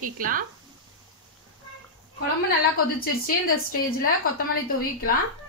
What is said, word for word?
குழம்பு நல்லா கொதிச்சிருச்சு. இந்த ஸ்டேஜ்ல கொத்தமல்லி தூவிக்கலாம்.